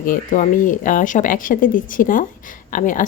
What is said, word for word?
লাগে, তো আমি সব একসাথে দিচ্ছি না, আমি